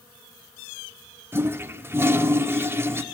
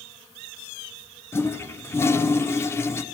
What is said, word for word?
(no speech)